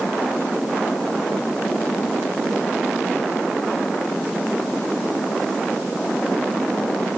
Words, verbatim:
(no speech)